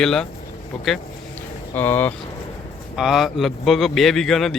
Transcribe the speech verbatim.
okay આ લગભગ બે વીઘાના